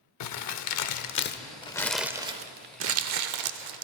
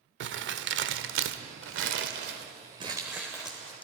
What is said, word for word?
(no speech)